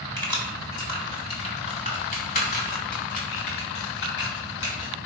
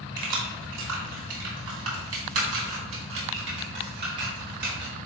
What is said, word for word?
(no speech)